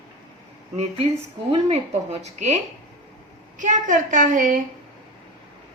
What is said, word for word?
Nitin school में पहुंच के क्या करता है?